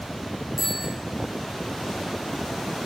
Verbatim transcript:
(no speech)